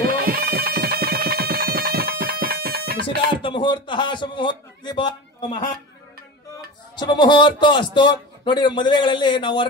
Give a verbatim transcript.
निशिदार्थ मुहूर्तः शुभ मुहूर्ತ शुभ ಮುಹೂರ್ತ ಅಸ್ತು ನೋಡಿ ಮದುವೆಗಳಲ್ಲಿ ನಾವು